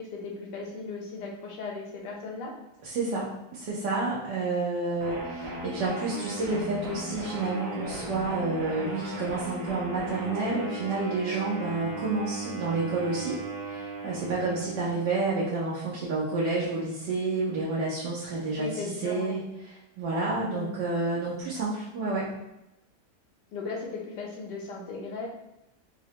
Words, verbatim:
C'était plus facile aussi d'accrocher avec ces personnes-là? C'est ça, c'est ça, heu et puis en plus, tu sais, le fait aussi finalement qu'on soit, heu, lui qui commence un peu en maternelle, au final les gens, ben, commencent dans l'école aussi. Heu, c'est pas comme si tu arrivais avec un enfant qui va au collège ou au lycée, où les relations seraient déjà Effectivement. tissées. Voilà, donc heu, donc plus simple, ouais, ouais. Donc là, c'était plus facile de s'intégrer?